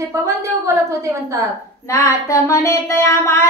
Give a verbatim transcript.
पवनदेव बोलत होते म्हणतात, नाथ म्हणे तया